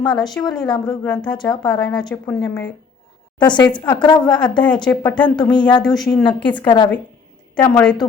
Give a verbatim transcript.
मला शिवलीलामृत ग्रंथाच्या पारायणाचे पुण्य मिळेल. तसेच अकराव्या अध्यायाचे पठण तुम्ही या दिवशी नक्कीच करावे. त्यामुळे